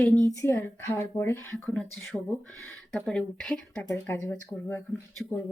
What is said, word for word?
খেয়ে নিয়েছি, আর খাওয়ার পরে এখন হচ্ছে শোবো, তারপরে উঠে তারপরে কাজ বাজ করবো। এখন কিছু করবো